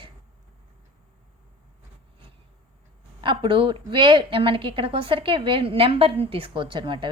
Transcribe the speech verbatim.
అప్పుడు వేవ్ మనకి ఇక్కడికి వచ్చేసరికి వేవ్ నెంబర్ని తీసుకోవచ్చు అనమాట.